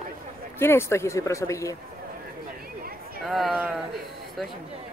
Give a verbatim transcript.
Ποιοι είναι οι στόχοι σου οι προσωπικοί? Uh, στόχοι μου.